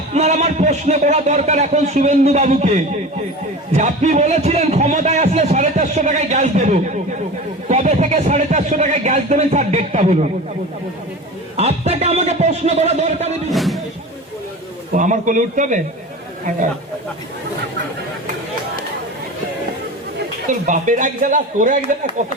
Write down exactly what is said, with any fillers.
আপনার আমার প্রশ্ন করা দরকার এখন শুভেন্দু বাবুকে, যে আপনি বলেছিলেন ক্ষমতায় আসলে সাড়ে চারশো টাকায় গ্যাস দেবো, কবে থেকে সাড়ে চারশো টাকায় গ্যাস দেবেন স্যার ডেটটা বলুন। আপনাকে আমাকে প্রশ্ন করা দরকার। আমার কোলে উঠতে হবে? তোর বাপের এক জ্বালা, তোর এক জ্বালা, কত